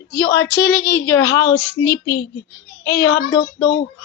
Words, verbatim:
You are chilling in your house, sleeping, and you have don't know